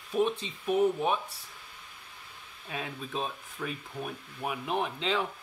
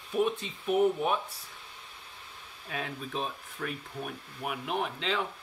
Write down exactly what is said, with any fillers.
forty-four watts, and we got three point one nine. Now,